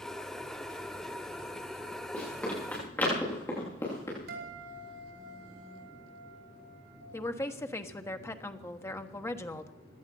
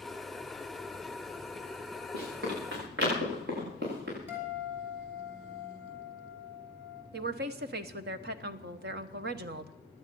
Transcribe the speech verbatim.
They were face to face with their pet uncle, their Uncle Reginald,